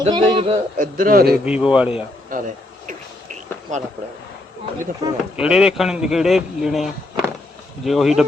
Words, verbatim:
ਇੱਧਰ ਦੇਖਦਾ ਇੱਧਰ ਆ ਰਹੇ ਵੀਵੋ ਵਾਲੇ ਆ ਅਰੇ ਮਾਰਾ ਪੜਾ ਕਿਹੜੇ ਦੇਖਣ ਕਿਹੜੇ ਲੈਣੇ ਆ ਜੇ ਉਹੀ